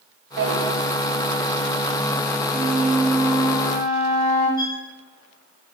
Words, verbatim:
(no speech)